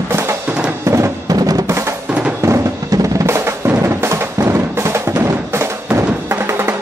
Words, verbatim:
(no speech)